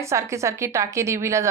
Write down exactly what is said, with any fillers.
सारखी सारखी टाके देवीला